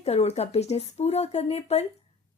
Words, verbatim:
करोड़ का बिजनेस पूरा करने पर